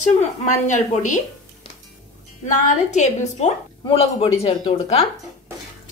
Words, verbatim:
മഞ്ഞൾപ്പൊടി, നാല് table spoon മുളക് പൊടി ചേർത്ത് കൊടുക്കാം.